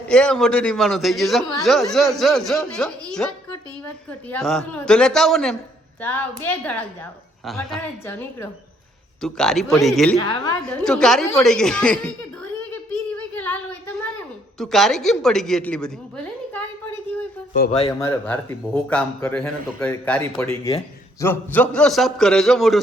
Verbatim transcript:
એ મોઢું નીમાણું થઈ ગયું. જો જો જો જો જો ઈ વાત ખોટી ઈ વાત ખોટી. આપણો તો લેતા આવો ને. જાવ બે ધડક જાવ. પટાણે જ નીકળો. તું કારી પડી ગયેલી. તું કારી પડી ગઈ. કે દોરી કે પીરી હોય કે લાલ હોય તમારે હું. તું કારી કેમ પડી ગઈ એટલી બધી? ભલે ની કારી પડી ગઈ હોય પણ. તો ભાઈ અમારે ભારતી બહુ કામ કરે છે ને તો કારી પડી ગઈ. જો જો જો સાફ કરે જો મોઢું